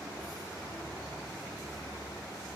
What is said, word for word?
(no speech)